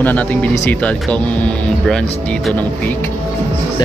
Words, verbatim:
Una nating binisita itong branch dito ng Peak.